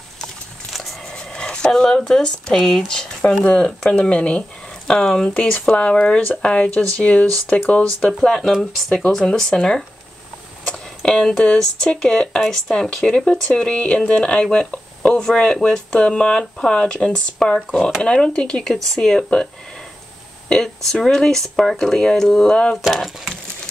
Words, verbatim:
I love this page from the from the mini. Um, these flowers, I just used stickles, the platinum stickles in the center. And this ticket, I stamped Cutie Patootie, and then I went over it with the Mod Podge and Sparkle. And I don't think you could see it, but it's really sparkly. I love that.